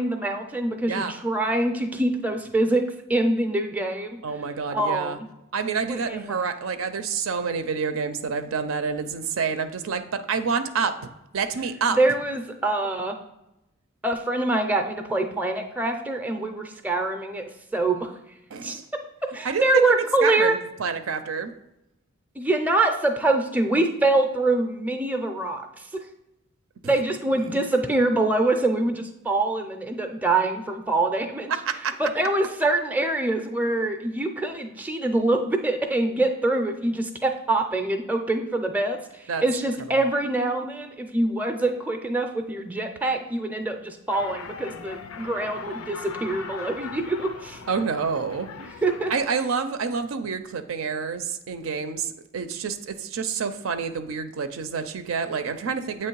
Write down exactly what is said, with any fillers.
the mountain because yeah. you're trying to keep those physics in the new game. Oh my god, um, yeah. I mean, I do that in Horizon. Like, there's so many video games that I've done that, and it's insane. I'm just like, but I want up. Let me up. There was uh, a friend of mine got me to play Planet Crafter, and we were Skyriming it so much. I didn't there think were clear Planet Crafter. You're not supposed to. We fell through many of the rocks. They just would disappear below us, and we would just fall and then end up dying from fall damage. But there was certain areas where you could have cheated a little bit and get through if you just kept hopping and hoping for the best. That's it's just cool. Every now and then, if you wasn't quick enough with your jetpack, you would end up just falling because the ground would disappear below you. Oh no. I, I love I love the weird clipping errors in games. It's just it's just so funny, the weird glitches that you get. Like, I'm trying to think, there